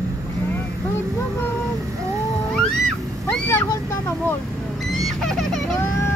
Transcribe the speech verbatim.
Chodź, chodź, chodź, mama, chodź.